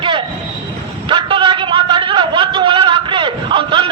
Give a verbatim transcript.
ಕೆಟ್ಟದಾಗಿ ಮಾತಾಡಿದ್ರೆ ಒದ್ದು ಒಳಗೆ ಹಾಕ್ರಿ ಅವ್ನ ತಂದೆ